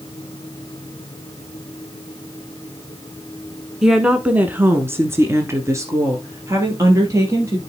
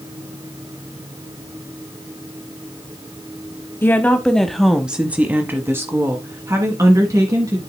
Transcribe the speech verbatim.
He had not been at home since he entered the school, having undertaken to